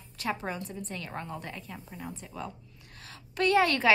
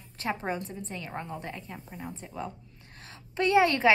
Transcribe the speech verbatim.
chaperones. I've been saying it wrong all day. I can't pronounce it well. But yeah, you guys.